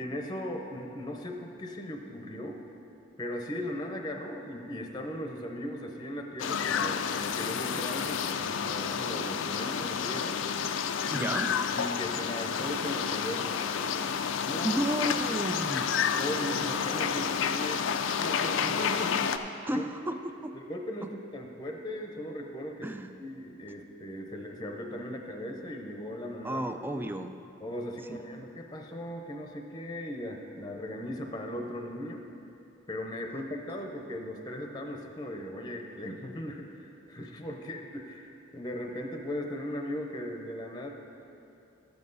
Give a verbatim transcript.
En eso, no sé por qué se le ocurrió, pero así de la nada agarró y, y estaban nuestros amigos así en la tierra. ¿Ya? El golpe no estuvo tan fuerte, solo recuerdo que este, se le se abrió también la cabeza y llegó la mano. Oh, obvio. Todos así como, ¿qué pasó? Que no sé qué, y la, la regañiza para el otro niño. Pero me fue impactado porque los tres estábamos así como de, oye, ¿por qué de repente puedes tener un amigo que de la nada